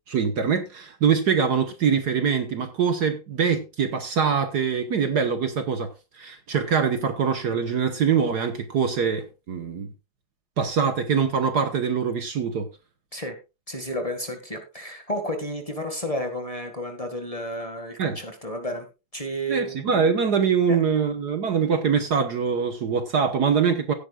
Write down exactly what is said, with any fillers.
su internet, dove spiegavano tutti i riferimenti, ma cose vecchie, passate, quindi è bello questa cosa, cercare di far conoscere alle generazioni nuove anche cose mh, passate che non fanno parte del loro vissuto. Sì, sì, sì, lo penso anch'io. Comunque ti, ti farò sapere come come è andato il, il Eh, concerto, va bene? Ci... eh sì, vai, mandami, un, eh, mandami qualche messaggio su WhatsApp, mandami anche qualche